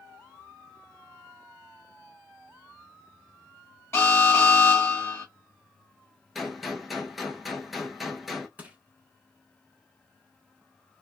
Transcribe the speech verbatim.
(no speech)